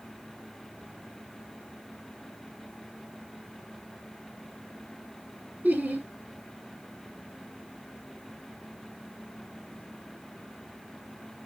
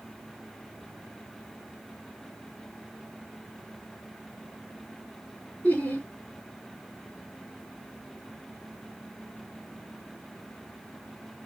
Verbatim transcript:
(no speech)